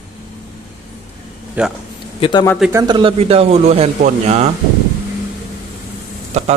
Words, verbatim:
Ya, kita matikan terlebih dahulu handphonenya. Tekan